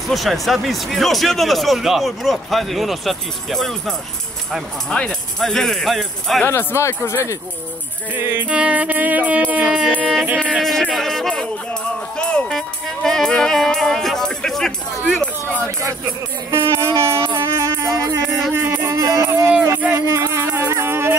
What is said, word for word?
Slušaj, sad mi sviramo... Još jednom da se ožili moj brot. Hajde. Nuno, sad ti ispjeva. Koju znaš? Hajmo. Hajde. Hajde. Hajde. Danas majko želji. Svira svoga to.